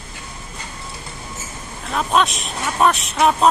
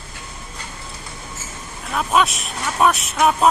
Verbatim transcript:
Elle approche, elle approche, elle approche.